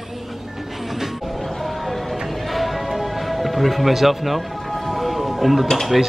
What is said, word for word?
Ik probeer voor mijzelf nou om de dag bezig